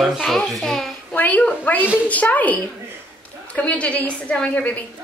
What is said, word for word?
I'm so Gigi. Why are you, why are you being shy? Come here, Gigi. You sit down right here, baby.